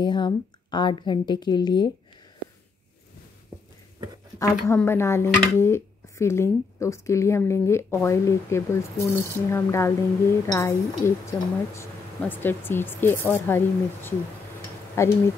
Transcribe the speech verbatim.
हम आठ घंटे के लिए। अब हम बना लेंगे फिलिंग। तो उसके लिए हम लेंगे ऑयल एक टेबलस्पून, उसमें हम डाल देंगे राई एक चम्मच, मस्टर्ड सीड्स के और हरी मिर्ची हरी मिर्ची